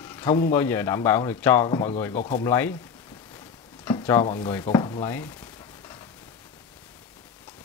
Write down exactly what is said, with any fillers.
không bao giờ đảm bảo được cho mọi người, cô không lấy. Cho mọi người cô không lấy.